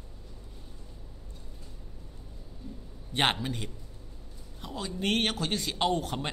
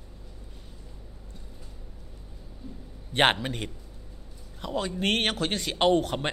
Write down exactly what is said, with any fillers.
ญาติมันเห็นเขาว่านี้ยังข่อยยังสิเอาคำว่า